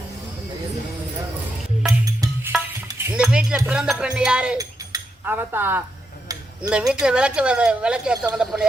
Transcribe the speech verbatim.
இந்த வீட்டுல பிறந்த பெண்ணு யாரு? அவதா. இந்த வீட்டுல விளக்கு விளக்கு ஏத்த வந்த பொண்ணு